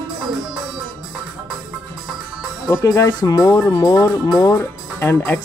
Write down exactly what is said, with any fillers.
Okay guys, more more more and